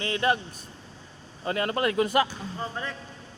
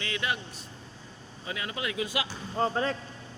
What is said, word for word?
Ni Dags. O ni ano pala, ni Gunsa. Oh, balik.